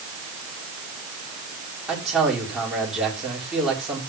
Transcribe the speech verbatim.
I tell you, Comrade Jackson, I feel like some